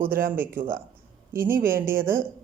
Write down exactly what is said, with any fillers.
കുതിരാൻ വയ്ക്കുക. ഇനി വേണ്ടിയത്